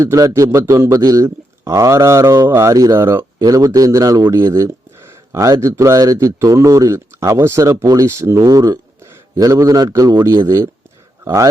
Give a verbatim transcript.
ஆயிரத்தி தொள்ளாயிரத்தி எண்பத்தி ஒன்பதில் ஆறாரோ ஆறிராரோ எழுபத்தி ஐந்து நாள் ஓடியது. ஆயிரத்தி தொள்ளாயிரத்தி தொண்ணூறில் அவசர போலீஸ் நூறு எழுபது நாட்கள் ஓடியது.